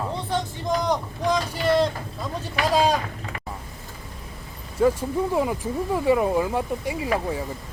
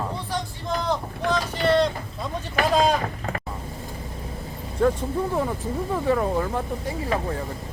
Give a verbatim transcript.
오석 십오 포항시 나머지 바닥. 저 충청도는 충청도대로 얼마 또 땡기려고 해요.